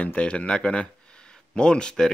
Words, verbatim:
enteisen näköinen monsteri.